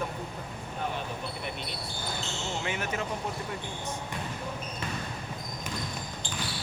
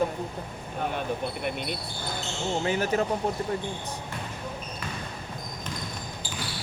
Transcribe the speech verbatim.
Ano, forty-five minutes? Oo, oh, may natira pang forty-five minutes.